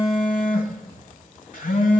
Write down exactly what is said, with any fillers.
(no speech)